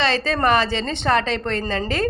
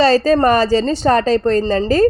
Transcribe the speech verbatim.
అయితే మా journey start అయిపోయిందండి.